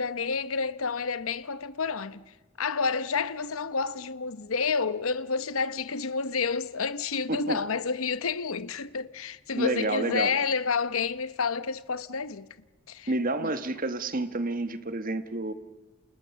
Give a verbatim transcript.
Negra, então ele é bem contemporâneo. Agora, já que você não gosta de museu, eu não vou te dar dica de museus antigos, não, mas o Rio tem muito. Se você Legal, legal. quiser levar alguém, me fala que eu te posso te dar dica. Me dá umas dicas assim também de, por exemplo,